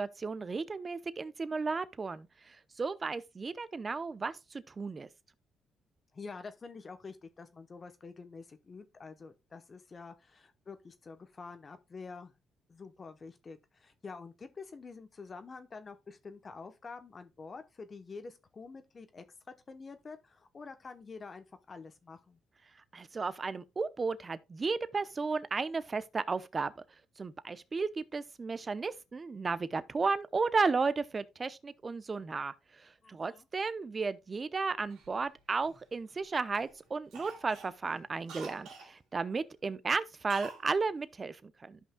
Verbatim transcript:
Situationen regelmäßig in Simulatoren. So weiß jeder genau, was zu tun ist. Ja, das finde ich auch richtig, dass man sowas regelmäßig übt. Also, das ist ja wirklich zur Gefahrenabwehr super wichtig. Ja, und gibt es in diesem Zusammenhang dann noch bestimmte Aufgaben an Bord, für die jedes Crewmitglied extra trainiert wird, oder kann jeder einfach alles machen? Also auf einem U-Boot hat jede Person eine feste Aufgabe. Zum Beispiel gibt es Mechanisten, Navigatoren oder Leute für Technik und Sonar. Mhm. Trotzdem wird jeder an Bord auch in Sicherheits- und Notfallverfahren eingelernt, damit im Ernstfall alle mithelfen können.